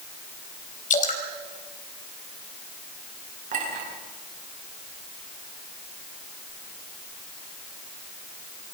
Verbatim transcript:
(no speech)